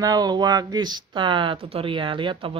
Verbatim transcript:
Channel Wagista tutorial ya teman-teman.